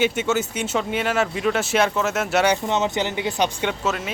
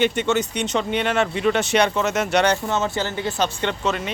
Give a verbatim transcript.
একটি করে স্ক্রিনশট নিয়ে নেন আর ভিডিওটা শেয়ার করে দেন যারা এখনও আমার চ্যানেলটিকে সাবস্ক্রাইব করেননি।